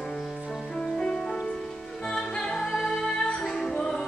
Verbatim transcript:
(no speech)